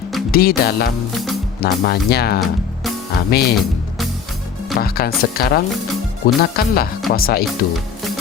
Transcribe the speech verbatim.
di dalam namanya. Amin. Bahkan sekarang, gunakanlah kuasa itu